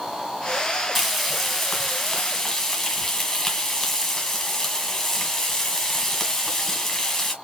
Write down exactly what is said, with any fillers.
(no speech)